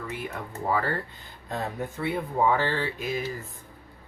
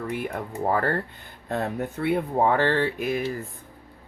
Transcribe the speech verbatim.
Three of Water. Um, the Three of Water is